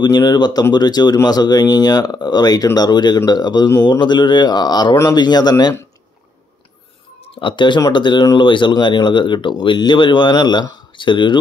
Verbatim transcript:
കുഞ്ഞിനൊരു പത്തൊമ്പത് രൂപ വെച്ച് ഒരു മാസമൊക്കെ കഴിഞ്ഞ് കഴിഞ്ഞാൽ റേറ്റ് ഉണ്ട്, അറുപത് രൂപയൊക്കെ ഉണ്ട്. അപ്പോൾ ഇത് നൂറിനത്തിലൊരു അറുപതെണ്ണം പിരിഞ്ഞാൽ തന്നെ അത്യാവശ്യം മട്ടത്തിലുള്ള പൈസകളും കാര്യങ്ങളൊക്കെ കിട്ടും. വലിയ വരുമാനമല്ല, ചെറിയൊരു